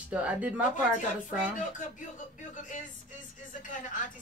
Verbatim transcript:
So I did my part of the song. Bugle, Bugle is, is, is the kind of artist